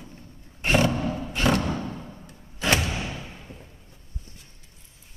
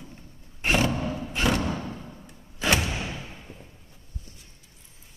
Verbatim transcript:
(no speech)